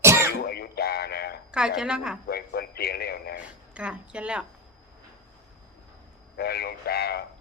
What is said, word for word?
อายุอายุตานะค่ะเขียนแล้วค่ะเป็นคนเสียแล้วนะค่ะเขียนแล้วแล้วหลวงตา